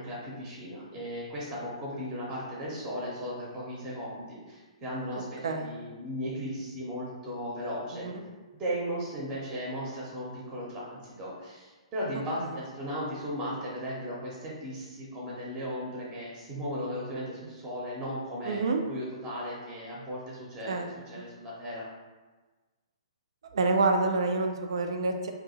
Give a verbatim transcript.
più vicina e questa può coprire una parte del sole solo per pochi secondi, creando una specie Okay. di mini eclissi molto veloce. Mh-mh. Deimos invece mostra solo un piccolo transito, però di base gli Okay. astronauti su Marte vedrebbero queste eclissi come delle ombre che si muovono velocemente sul Sole, non come il Mh-mh. buio totale che a volte succe Certo. succede sulla Terra. Va bene, guarda, allora io non so come ringrazia